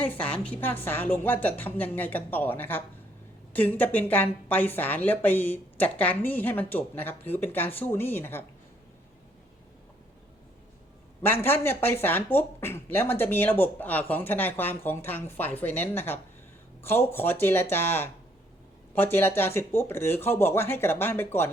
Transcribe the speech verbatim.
ให้ศาลพิพากษาลงว่าจะทำยังไงกันต่อนะครับถึงจะเป็นการไปศาลแล้วไปจัดการหนี้ให้มันจบนะครับถือเป็นการสู้หนี้นะครับบางท่านเนี่ยไปศาลปุ๊บ แล้วมันจะมีระบบของทนายความของทางฝ่ายไฟแนนซ์นะครับเขาขอเจรจาพอเจรจาเสร็จปุ๊บหรือเขาบอกว่าให้กลับบ้านไปก่อน